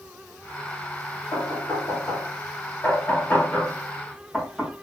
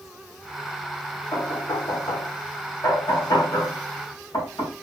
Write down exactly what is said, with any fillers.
(no speech)